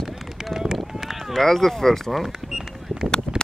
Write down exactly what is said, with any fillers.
That's the first one.